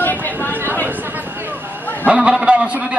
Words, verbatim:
Dalam para pedang sudah